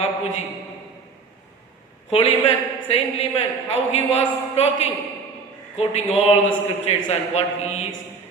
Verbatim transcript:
Bapuji. Holy man, saintly man, how he was talking, quoting all the scriptures and what he is